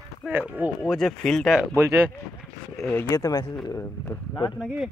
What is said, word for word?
ও ও যে ফিল্ডটা বলছে ইয়েতে মেসেজ